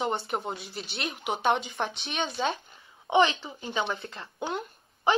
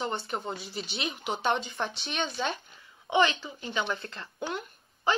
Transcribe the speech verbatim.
pessoas que eu vou dividir, o total de fatias é oito. Então, vai ficar um